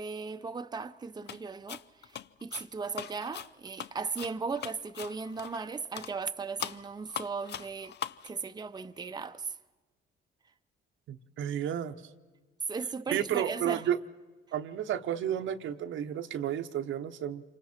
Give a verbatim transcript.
de Bogotá, que es donde yo vivo. Y si tú vas allá, eh, así en Bogotá esté lloviendo a mares, allá va a estar haciendo un sol de, qué sé yo, veinte grados. Me digas. Es súper Sí, pero, diferente, o pero sea, yo, a mí me sacó así de onda que ahorita me dijeras que no hay estaciones en,